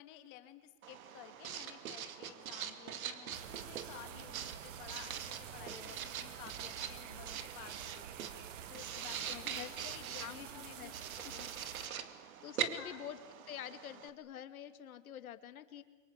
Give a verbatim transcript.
मैंने eleventh skip करके मैंने ट्वेल्थ के एग्ज़ाम दिए थे। मुझे साल ही मुझसे बड़ा पढ़ाई काफ़ी अच्छे पास तो उसमें भी बोर्ड तैयारी करते हैं तो घर में ये चुनौती हो जाता है ना कि